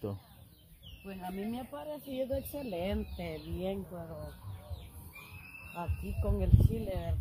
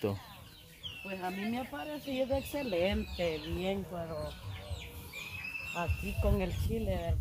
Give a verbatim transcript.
Pues a mí me ha parecido excelente, bien, pero aquí con el chile, ¿verdad?